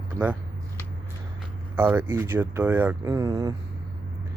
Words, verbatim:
pnę, ale idzie to jak mm,